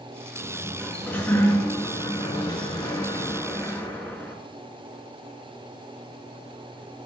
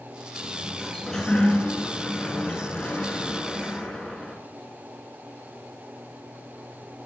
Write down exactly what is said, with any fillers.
(no speech)